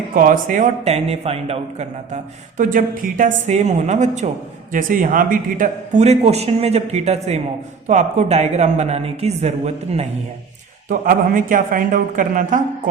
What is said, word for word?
Cos A और ten ए find out करना था। तो जब थीटा सेम हो ना बच्चों, जैसे यहाँ भी थीटा, पूरे क्वेश्चन में जब थीटा सेम हो तो आपको डायग्राम बनाने की ज़रूरत नहीं है। तो अब हमें क्या फाइंड आउट करना था,